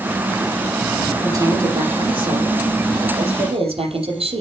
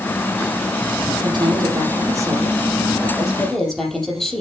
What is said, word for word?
Intended to back also. Let's put his back into the sheet.